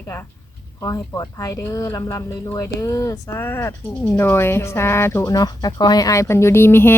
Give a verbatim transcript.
ก็ขอให้ปลอดภัยเด้อลำลำรวยๆเด้อสาธุโดยสาธุเนาะก็ขอให้อายเพิ่นอยู่ดีมีแฮง